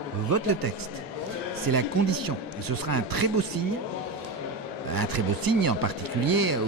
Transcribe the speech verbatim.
vote le texte. C'est la condition. Et ce sera un très beau signe, un très beau signe en particulier